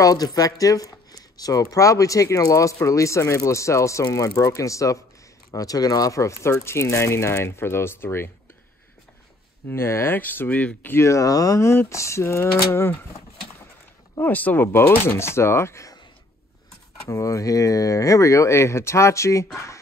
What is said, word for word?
all defective, so probably taking a loss, but at least I'm able to sell some of my broken stuff. I uh, took an offer of thirteen ninety-nine for those three. Next, we've got, uh, oh, I still have a Bose in stock. Hello here. Here we go, a Hitachi